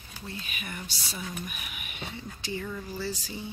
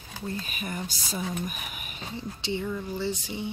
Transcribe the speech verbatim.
We have some Dear Lizzie